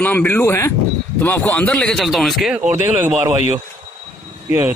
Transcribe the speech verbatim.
नाम बिल्लू है, तो मैं आपको अंदर लेके चलता हूँ इसके और देख लो एक बार भाइयों, ये